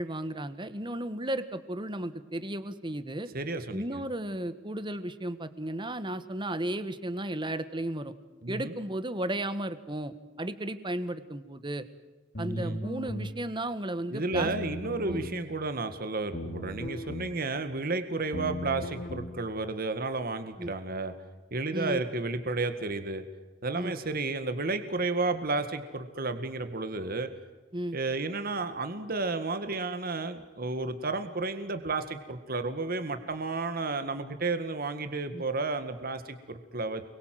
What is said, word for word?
வாங்குறாங்க. இன்னொன்னு உள்ள இருக்க பொருள் நமக்கு தெரியவும் செய்யுது. சரியா சொன்னீங்க. இன்னொரு கூடுதல் விஷயம் பார்த்தீங்கன்னா, நான் சொன்ன அதே விஷயம் தான் எல்லா இடத்துலயும் வரும். ம்ஹ்ம். எடுக்கும்போது உடையாம இருக்கும். அடிக்கடி பயன்படுத்தும்போது. அந்த மூணு விஷயம் தான் உங்கள வந்து இதுல இன்னொரு பிளாஸ்டிக்கும் விஷயம் கூட நான் சொல்ல விருப்பப்படுறேன். நீங்க சொன்னீங்க, விலை குறைவா பிளாஸ்டிக் பொருட்கள் வருது. அதனால ம், வாங்கிக்கிறாங்க. எளிதா ம், இருக்கு. வெளிப்படையா தெரியுது. அதெல்லாமே ம், சரி. அந்த விலை குறைவா பிளாஸ்டிக் பொருட்கள் அப்படிங்கிற பொழுது, ம், அ என்னன்னா, அந்த மாதிரியான ஒரு தரம் குறைந்த பிளாஸ்டிக் பொருட்கள ரொம்பவே மட்டமான நம்மகிட்ட இருந்து வாங்கிட்டு ம், போற அந்த பிளாஸ்டிக் பொருட்கள வச்